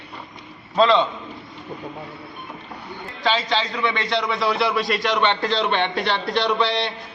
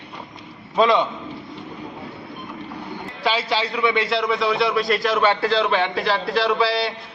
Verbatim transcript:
बोलो चाळीस चाळीस रुपये बेचाळीस रुपये चौवेचाळीस रुपये शेहेचाळीस रुपये अठ्ठेचाळीस रुपये अठ्ठेचाळीस अठ्ठेचाळीस रुपये